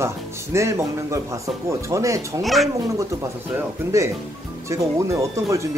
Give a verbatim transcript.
진해를 먹는 걸 봤었고 전에 정말 먹는 것도 봤었어요. 근데 제가 오늘 어떤 걸 준비